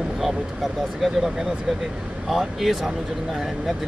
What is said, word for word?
ਮੁਖਾਬਲਤ ਕਰਦਾ ਸੀਗਾ, ਜਿਹੜਾ ਕਹਿੰਦਾ ਸੀਗਾ ਕਿ ਹਾਂ ਇਹ ਸਾਨੂੰ ਜਿਹੜੀਆਂ ਹੈਗੀਆਂ